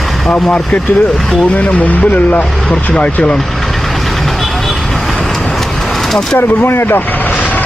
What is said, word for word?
ആ മാർക്കറ്റിൽ പോകുന്നതിന് മുമ്പിലുള്ള കുറച്ച് കാഴ്ചകളാണ്. നമസ്കാരം, ഗുഡ് മോർണിംഗ് ഏട്ടാ.